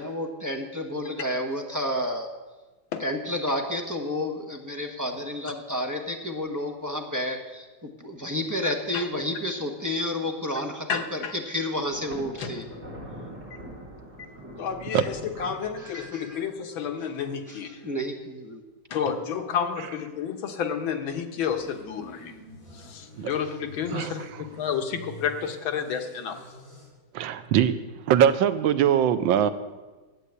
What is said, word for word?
वो टेंट वो लगाया हुआ था, टेंट लगा के, तो वो मेरे फादर इन लॉ बता रहे थे कि वो लोग वहाँ पे वहीं पे रहते हैं, वहीं पे सोते हैं और वो कुरान ख़त्म करके फिर वहाँ से वो उठते हैं। तो अब ये ऐसे काम है ना कि रसूल करीम सल्लल्लाहु अलैहि वसल्लम ने नहीं किए, नहीं किए। तो जो काम रसूल करीम सल्लल्लाहु अलैहि वसल्लम ने नहीं किया उससे दूर रहें, जो रसूल करीम सल्लल्लाहु अलैहि वसल्लम ने उसी को प्रैक्टिस करें, दैट्स इनफ। जी तो डॉक्टर साहब जो